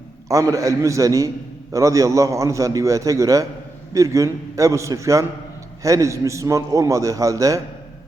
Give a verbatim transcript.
Amr el-Müzeni radıyallahu anh'tan rivayete göre bir gün Ebu Süfyan henüz Müslüman olmadığı halde